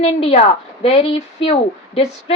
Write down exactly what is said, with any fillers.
India, very few districts